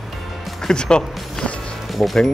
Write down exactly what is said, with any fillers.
그죠? 뭐 백